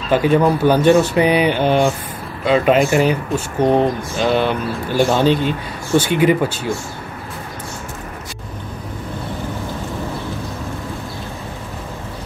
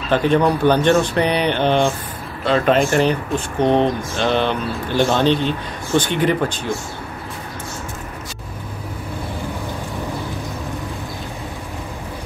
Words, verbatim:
ताकि जब हम प्लंजर उसमें ट्राई करें उसको आ, लगाने की तो उसकी ग्रिप अच्छी हो।